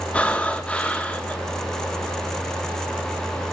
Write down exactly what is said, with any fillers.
(no speech)